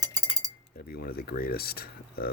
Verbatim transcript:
Gotta be one of the greatest uh,